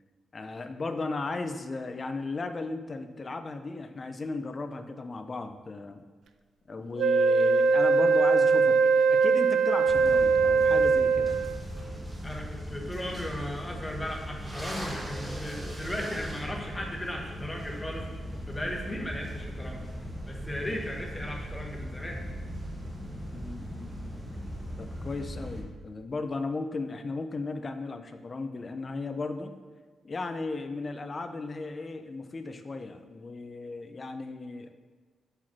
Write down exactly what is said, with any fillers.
آه برضه انا عايز آه، يعني اللعبه اللي انت بتلعبها دي احنا عايزين نجربها كده مع بعض. آه وانا برضه عايز اشوفك، اكيد انت بتلعب شطرنج او حاجه زي كده. انا كنت طول عمري وانا اصغر بلعب شطرنج، لكن دلوقتي انا ما اعرفش حد بيلعب شطرنج خالص، فبقالي سنين ما لعبتش شطرنج. بس يا ريت، انا نفسي العب شطرنج من زمان. طب كويس قوي. برضه انا ممكن احنا ممكن نرجع نلعب شطرنج، لان هي برضه يعني من الالعاب اللي هي ايه المفيده شويه، ويعني